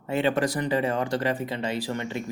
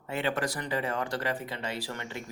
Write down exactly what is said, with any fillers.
I represented orthographic and isometric